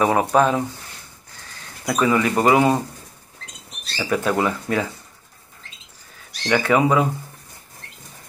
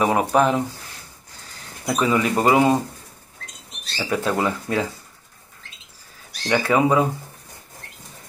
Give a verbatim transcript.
Algunos pájaros. Están cogiendo un lipocromo espectacular. Mirad. Mirad qué hombro.